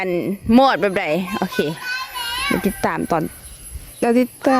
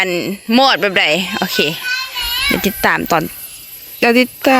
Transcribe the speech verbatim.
อันหมดแบบใดโอเคเดี๋ยวติดตามตอนเดี๋ยวติดตาม